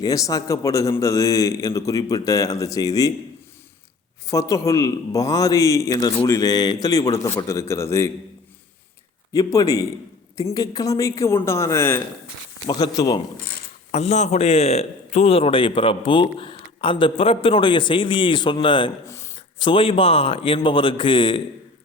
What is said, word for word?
லேசாக்கப்படுகின்றது என்று குறிப்பிட்ட அந்த செய்தி ஃபத்ஹுல் பாரி என்ற நூலிலே தெளிவுபடுத்தப்பட்டிருக்கிறது. இப்படி திங்கட்கிழமைக்கு உண்டான மகத்துவம், அல்லாஹுடைய தூதருடைய பிறப்பு, அந்த பிறப்பினுடைய செய்தியை சொன்ன சுவைபா என்பவருக்கு